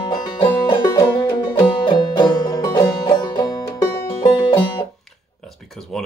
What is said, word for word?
That's because one